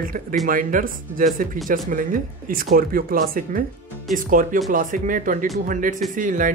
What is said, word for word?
Reminders जैसे features मिलेंगे Scorpio classic में। स्कॉर्पियो क्लासिक में twenty two hundred CC inline